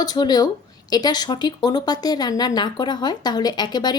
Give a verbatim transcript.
হলেও এটা সঠিক অনুপাতে রান্না না করা হয় তাহলে একেবারে